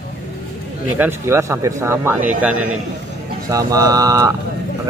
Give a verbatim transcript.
Ini kan sekilas hampir sama nih ikannya nih, sama